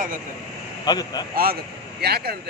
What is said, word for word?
ಆಗುತ್ತೆ ಆಗುತ್ತಾ ಆಗುತ್ತೆ ಯಾಕಂತ